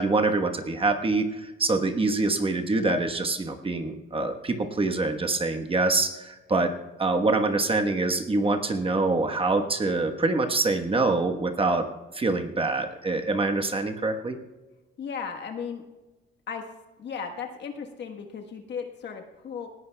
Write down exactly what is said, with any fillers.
You want everyone to be happy. So the easiest way to do that is just, you know, being a people pleaser and just saying yes. But uh, what I'm understanding is you want to know how to pretty much say no without feeling bad. A- am I understanding correctly? Yeah, I mean, I s yeah, that's interesting because you did sort of pull